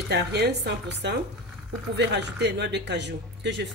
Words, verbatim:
végétarien cent pour cent. Vous pouvez rajouter les noix de cajou que je fais